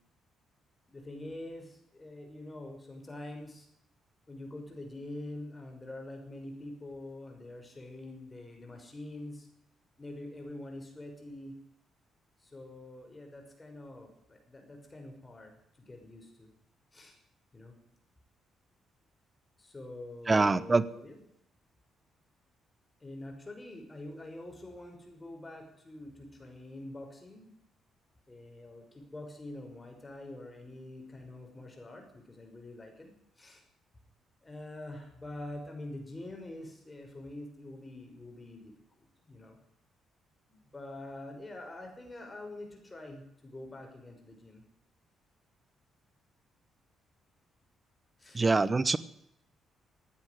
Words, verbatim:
The thing is, uh, you know, sometimes when you go to the gym and there are like many people and they are sharing the, the machines, and every, everyone is sweaty. So yeah, that's kind of that, that's kind of hard to get used to, you know. Yeah, that So yeah, and actually, I, I also want to go back to to train boxing, uh, or kickboxing or Muay Thai or any kind of martial art because I really like it. Uh, but I mean, the gym is uh, for me. It will be it will be difficult, you know. But yeah, I think I, I will need to try to go back again to the gym. yeah, that's